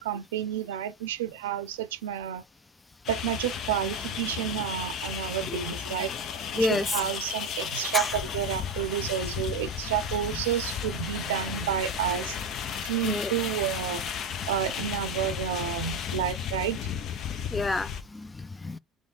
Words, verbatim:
company, right? We should have such ma- that much of qualification uh, nowadays, right? We should Yes. have some extracurricular activities also. Extra courses could be done by us to Yeah. improve uh, uh, in our uh, life, right? Yeah.